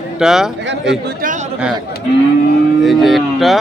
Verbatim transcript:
একটা, এই হ্যাঁ এই যে একটা